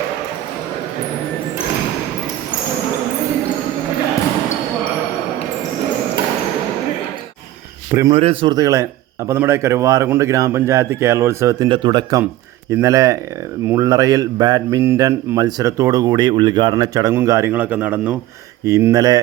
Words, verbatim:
പ്രിയമുള്ളവരെ സുഹൃത്തുക്കളെ, അപ്പോൾ നമ്മുടെ കരുവാരക്കുണ്ട് ഗ്രാമപഞ്ചായത്ത് കേരളോത്സവത്തിൻ്റെ തുടക്കം ഇന്നലെ മുള്ളറയിൽ ബാഡ്മിൻ്റൺ മത്സരത്തോടുകൂടി ഉദ്ഘാടന ചടങ്ങും കാര്യങ്ങളൊക്കെ നടന്നു. ഇന്നലെ